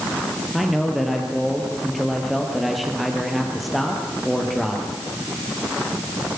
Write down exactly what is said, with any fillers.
I know that I bowled until I felt that I should either have to stop or drop.